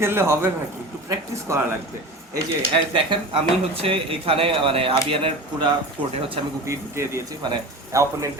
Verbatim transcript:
খেললে হবে নাকি, একটু প্র্যাকটিস করা লাগবে। এই যে দেখেন আমি হচ্ছে এখানে মানে আবিয়ানের পুরা কোর্টে হচ্ছে আমি গুটি ঢুকিয়ে দিয়েছি, মানে অপোনেন্ট